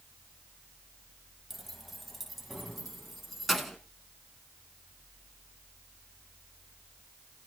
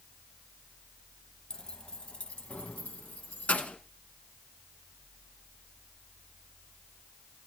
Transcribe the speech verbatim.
(no speech)